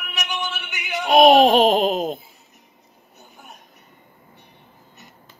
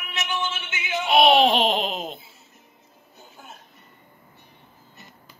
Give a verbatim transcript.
Oh!